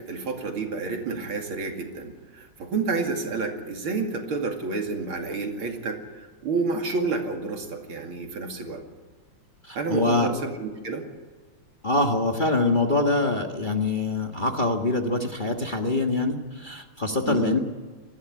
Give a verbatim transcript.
الفترة دي بقى رتم الحياة سريع جدا، فكنت عايز أسألك إزاي أنت بتقدر توازن مع العيل عيلتك ومع شغلك أو دراستك يعني في نفس الوقت؟ هل الموضوع ده هو بسبب مشكلة؟ آه، هو فعلًا الموضوع ده يعني عَقَبة كبيرة دلوقتي في حياتي حاليًا يعني، خاصةً إمم، لإن إمم.